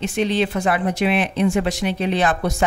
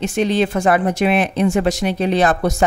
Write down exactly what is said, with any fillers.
इसीलिए फसाद मचे हुए हैं, इनसे बचने के लिए आपको